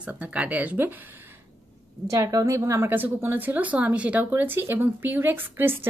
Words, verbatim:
আপনার কার্ডে আসবে, যার কারণে এবং আমার কাছে কুপনও ছিল, সো আমি সেটাও করেছি। এবং পিউরেক্স ক্রিস্টাল